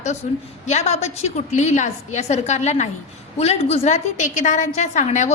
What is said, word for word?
असून याबाबतची कुठलीही लाज या सरकारला नाही. उलट गुजराती ठेकेदारांच्या सांगण्यावर